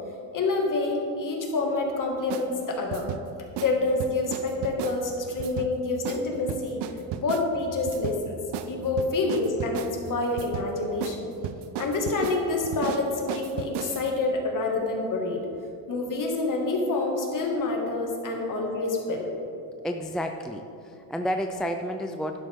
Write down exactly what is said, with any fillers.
In a way, each format complements the other. Theatres give spectacles, streaming gives intimacy, both teaches lessons, evoke feelings, and inspire imagination. Understanding this balance makes me excited rather than worried. Movies in any form still matters and always will. Exactly. And that excitement is what